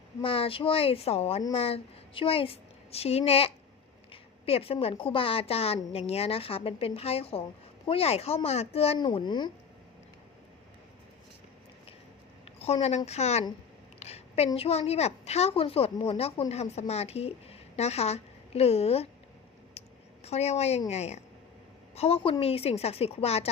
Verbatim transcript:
มาช่วยสอนมาช่วยชี้แนะเปรียบเสมือนครูบาอาจารย์อย่างเงี้ยนะคะเป็นเป็นไพ่ของผู้ใหญ่เข้ามาเกื้อหนุนคนวันอังคารเป็นช่วงที่แบบถ้าคุณสวดมนต์ถ้าคุณทำสมาธินะคะหรือเขาเรียกว่ายังไงอ่ะเพราะว่าคุณมีสิ่งศักดิ์สิทธิ์ครูบาอาจารย์